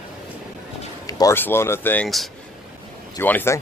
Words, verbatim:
Barcelona things. Do you want anything?